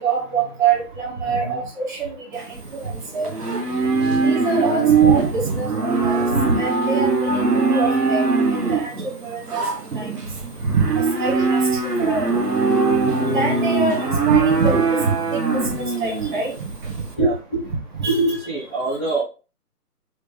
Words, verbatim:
dog walker, plumber, or social media influencer. These are all small business owners, and they are many more of them in the entrepreneur's times. A side hustle crowd. Then they are expanding the bus- big business types, right? Yeah. See, although